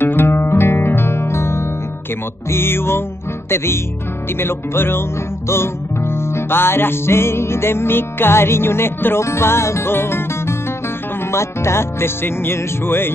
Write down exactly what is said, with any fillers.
¿Qué motivo te di? Dímelo pronto, para hacer de mi cariño un estropajo. Mataste en mi ensueño